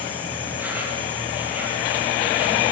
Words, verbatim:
(no speech)